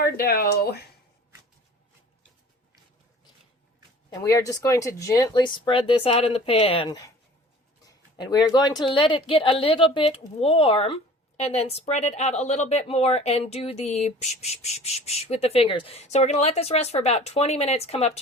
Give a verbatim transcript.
our dough. And we are just going to gently spread this out in the pan. And we are going to let it get a little bit warm and then spread it out a little bit more and do the psh, psh, psh, psh, psh with the fingers. So we're going to let this rest for about twenty minutes, come up to